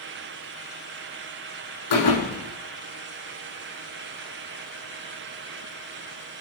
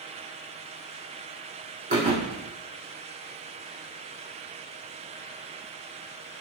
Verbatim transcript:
(no speech)